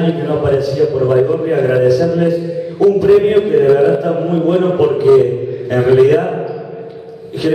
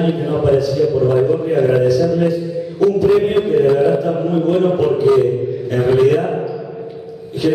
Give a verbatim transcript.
que no aparecía por Baigorria, agradecerles un premio que de verdad está muy bueno porque en realidad